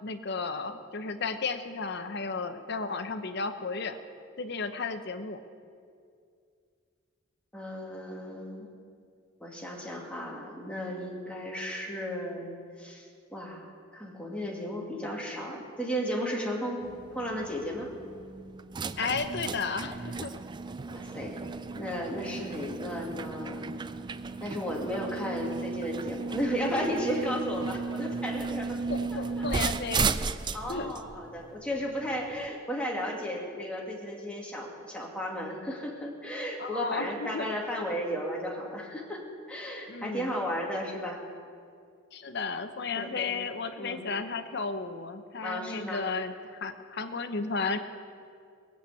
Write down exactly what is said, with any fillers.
那个就是在电视上还有在网上比较活跃，最近有他的节目。嗯，我想想哈，那应该是，哇，看国内的节目比较少哎。最近的节目是《乘风破浪的姐姐》吗？哎，对的。哇塞，那那是哪个呢？但是我没有看最近的节目，那要不然你直接告诉我吧，我都猜在这儿。宋妍霏。哦，好的，我确实不太不太了解那个最近的这些小小花们，不过反正大概的范围有了就好了，还挺好玩的，是吧？是的，宋妍霏，我特别喜欢她跳舞，她那个韩韩国女团